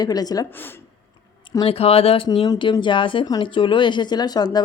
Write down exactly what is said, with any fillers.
ফেলেছিলাম, মানে খাওয়া দাওয়া নিয়ম টিয়ম যা আছে, মানে চলেও এসেছিলাম সন্ধ্যা